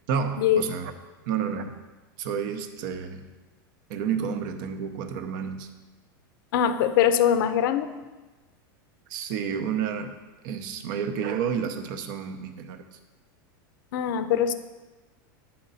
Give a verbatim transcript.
No, o Y, sea, no, no, no. Soy este, el único hombre, tengo cuatro hermanas. ah, pe- pero sos el más grande. Sí, una es mayor que yo y las otras son mis menores. Ah, pero